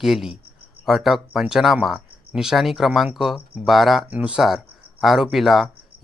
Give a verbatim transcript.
केली. अटक पंचनामा निशाणी क्रमांक बारा नुसार आरोपीला